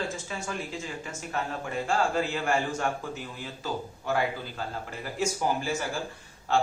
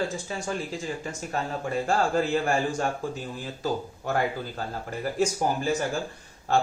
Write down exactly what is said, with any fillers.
resistance और leakage reactance निकालना पड़ेगा अगर ये वैल्यूज आपको दी हुई है तो, और आई टू निकालना पड़ेगा इस फॉर्मूले से अगर